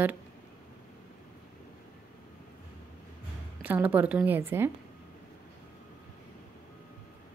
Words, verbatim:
चांगलं परतून घ्यायचं आहे.